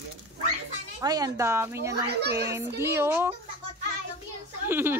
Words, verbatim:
Ay, ang dami niya ng candy, oh.